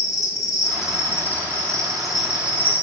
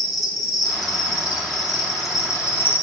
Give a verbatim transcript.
(no speech)